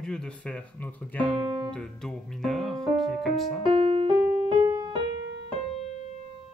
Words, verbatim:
Au lieu de faire notre gamme de Do mineur, qui est comme ça,